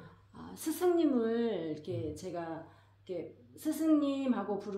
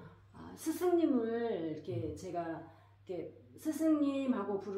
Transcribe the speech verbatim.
아, 스승님을 이렇게 제가 이렇게 스승님하고 부르